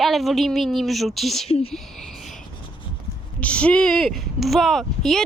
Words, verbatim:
ale wolimy nim rzucić. Trzy, dwa, jeden.